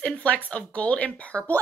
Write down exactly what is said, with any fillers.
in flecks of gold and purple.